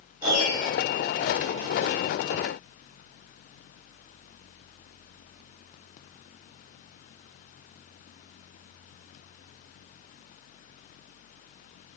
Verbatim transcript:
(no speech)